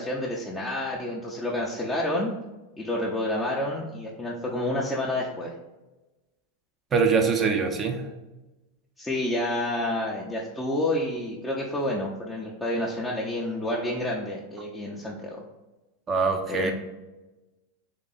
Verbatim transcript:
del escenario, entonces lo cancelaron y lo reprogramaron y al final fue como una semana después. Pero ya sucedió, ¿sí? Sí, ya, ya estuvo y creo que fue bueno, fue en el Estadio Nacional, aquí en un lugar bien grande, eh, aquí en Santiago. Ah, ok. Fue bueno.